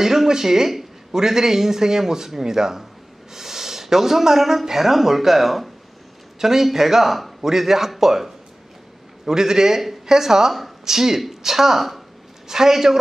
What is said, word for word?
이런 것이 우리들의 인생의 모습입니다. 여기서 말하는 배란 뭘까요? 저는 이 배가 우리들의 학벌, 우리들의 회사, 집, 차, 사회적으로